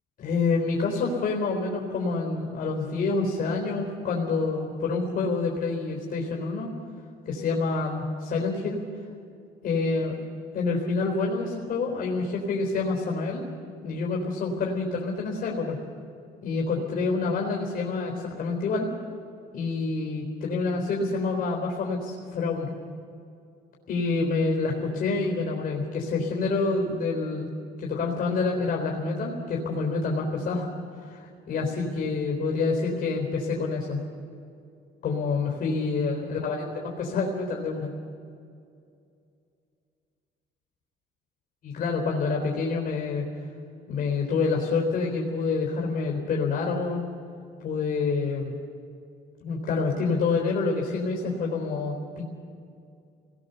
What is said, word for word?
Eh, mi caso fue más o menos como en- a los diez once años, cuando por un juego de PlayStation uno que se llama Silent Hill, eh, en el final bueno de ese juego hay un jefe que se llama Samael, y yo me puse a buscar en internet en esa época y encontré una banda que se llama exactamente igual y tenía una canción que se llamaba Baphomet's Throne. Y me la escuché y me enamoré. Que ese género del que tocaba esta banda era, era black metal, que es como el metal más pesado. Y así que podría decir que empecé con eso. Como me fui eh, en la variante más pesada del metal de una. Y claro, cuando era pequeño me, me tuve la suerte de que pude dejarme el pelo largo, pude, claro, vestirme todo de negro. Lo que sí no hice fue como